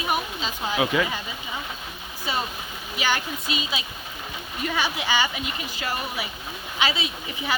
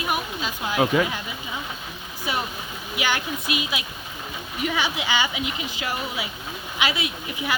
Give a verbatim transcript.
home. That's why okay. I have it now. So yeah, I can see like you have the app and you can show like either if you have